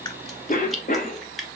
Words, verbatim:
(no speech)